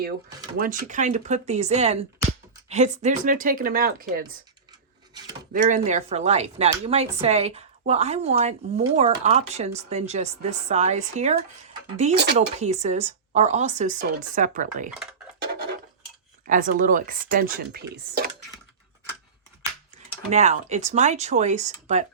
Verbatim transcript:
you, once you kind of put these in, it's, there's no taking them out, kids. They're in there for life. Now, you might say, well, I want more options than just this size here. These little pieces are also sold separately as a little extension piece. Now, it's my choice, but